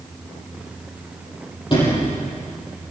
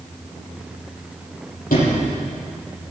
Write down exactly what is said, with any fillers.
(no speech)